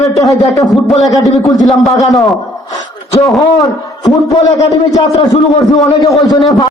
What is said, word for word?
একটা football academy খুলছিলাম বাগানো, যখন ফুটবল একাডেমি যাত্রা শুরু করছি অনেকে কইছে